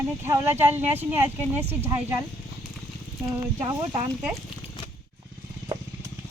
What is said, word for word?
আমি খেওলা জাল নিয়ে আসিনি, আজকে নিয়ে এসেছি ঝাই জাল। তো যাবো টানতে।